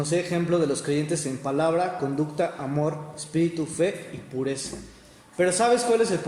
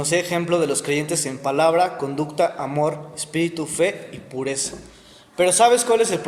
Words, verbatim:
Sé ejemplo de los creyentes en palabra, conducta, amor, espíritu, fe y pureza. Pero ¿sabes cuál es el problema?